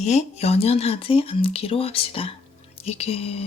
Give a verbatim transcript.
연연하지 않기로 합시다. 이게